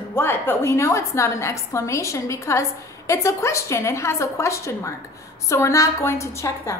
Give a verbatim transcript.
what, but we know it's not an exclamation because it's a question. It has a question mark. So we're not going to check that.